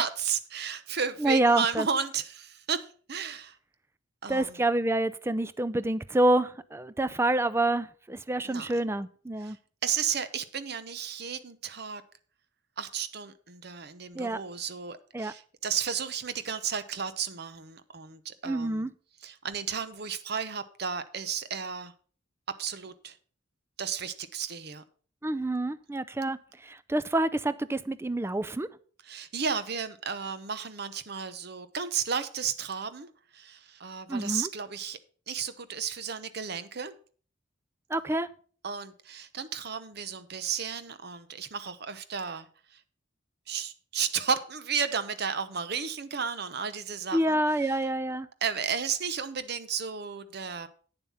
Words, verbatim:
Platz für Na wegen ja, meinem das Hund. das Ähm, glaube ich, wäre jetzt ja nicht unbedingt so, äh, der Fall, aber es wäre schon nein. schöner, ja. Es ist ja ich bin ja nicht jeden Tag acht Stunden da in dem Ja, Büro, so. ja. Das versuche ich mir die ganze Zeit klarzumachen und, ähm, Mhm. an den Tagen, wo ich frei habe, da ist er absolut das Wichtigste hier. Mhm. Ja, klar. Du hast vorher gesagt, du gehst mit ihm laufen? Ja, wir, äh, machen manchmal so ganz leichtes Traben, äh, weil das, Mhm. glaube ich, nicht so gut ist für seine Gelenke. Okay. Und dann traben wir so ein bisschen und ich mache auch öfter sch stoppen wir, damit er auch mal riechen kann und all diese Sachen. Ja, ja, ja, ja. Er er ist nicht unbedingt so der